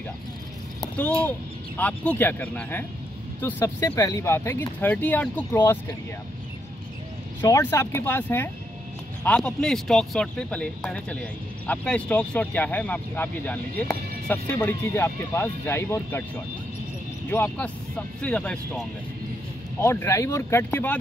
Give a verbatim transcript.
तो आपको क्या करना है, तो सबसे पहली बात है कि तीस यार्ड को क्रॉस करिए आप। शॉट्स आपके पास हैं, आप अपने स्टॉक शॉट पे पहले पहले चले आइए। आपका स्टॉक शॉट क्या है, आप, आप ये जान लीजिए। सबसे बड़ी चीज़ है आपके पास ड्राइव और कट शॉट, जो आपका सबसे ज़्यादा स्ट्रॉन्ग है। और ड्राइव और कट के बाद